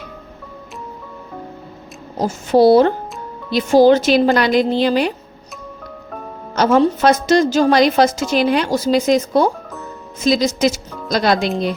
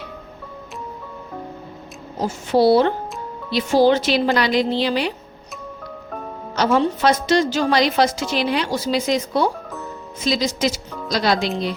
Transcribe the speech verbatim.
और फोर, ये four chain बना लेनी है हमें। अब हम फर्स्ट जो हमारी फर्स्ट चेन है उसमें से इसको स्लिप स्टिच लगा देंगे।